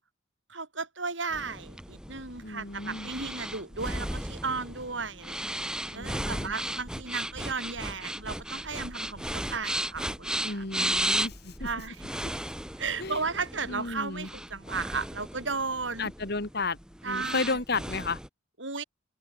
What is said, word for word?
เขาก็ตัวใหญ่นิดหนึ่งอืค่ะ แต่แบบจริงๆอะดุม ด้วยแล้วก็ขี้อ้อนด้วย อะไรอย่างงี้ ก็เลยแบบว่าบางทีนางก็ย้อนแย้ง เราก็ต้องพยายามทำความเข้าใจเขา อะไรอย่างอืเงี้ย ม ใช่ เพราะว่าถ้าเกิดอืเราเข้าไม่ม ถูกจังหวะอะ เราก็โดน อาจจะโดนกัด ใชอืม เคยโดน่ กัดไหมคะ? อุ๊ย